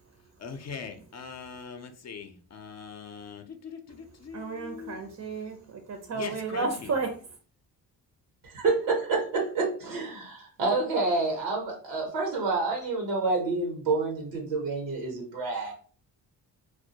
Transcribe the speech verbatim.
Okay, um, let's see. Uh, Are we on Crunchy? Like a totally yes, lost place. Okay, I'm, uh, first of all, I don't even know why being born in Pennsylvania is a brag.